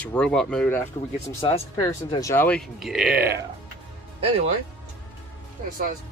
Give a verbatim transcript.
to robot mode after we get some size comparisons in, shall we? Yeah. Anyway, that size